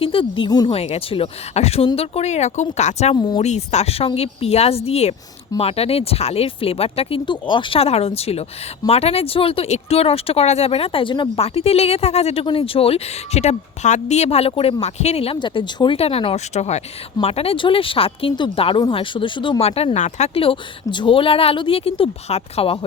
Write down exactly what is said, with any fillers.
কিন্তু দ্বিগুণ হয়ে গেছিলো। আর সুন্দর করে এরকম কাঁচা মরিচ তার সঙ্গে পেঁয়াজ দিয়ে মাটনের ঝালের ফ্লেভারটা কিন্তু অসাধারণ ছিল। মাটনের ঝোল তো একটুও নষ্ট করা যাবে না, তাই জন্য বাটিতে লেগে থাকা যেটুকুনি ঝোল সেটা ভাত দিয়ে ভালো করে মাখিয়ে নিলাম যাতে ঝোলটা না নষ্ট হয়। মাটনের ঝোলের স্বাদ কিন্তু দারুণ হয়, শুধু শুধু মাটন না থাকলেও ঝোল আর আলু দিয়ে কিন্তু ভাত খাওয়া হয়।